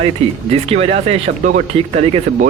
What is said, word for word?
थी, जिसकी वजह से शब्दों को ठीक तरीके से बोल